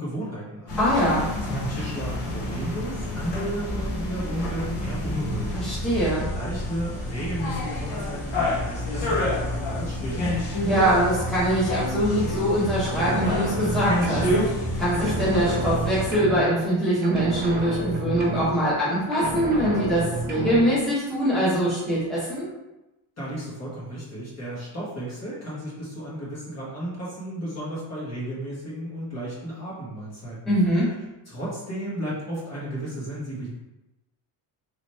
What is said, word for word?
Gewohnheiten. Ah ja. Verstehe. Ja, das kann ich absolut so unterschreiben, wie du es gesagt hast. Kann sich denn der Stoffwechsel bei empfindlichen Menschen durch Gewöhnung auch mal anpassen, wenn die das regelmäßig tun, also spät essen? Da liegst du vollkommen richtig. Der Stoffwechsel kann sich bis zu einem gewissen Grad anpassen, besonders bei regelmäßigen und leichten Abendmahlzeiten. Mhm. Trotzdem bleibt oft eine gewisse Sensibilität